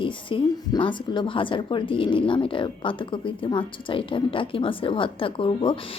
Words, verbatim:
দিয়েছি। মাছগুলো ভাজার পর দিয়ে নিলাম। এটা পাতাকপি দিয়ে মাছ চচ্চড়িটা আমি টাকি মাছের ভর্তা করব।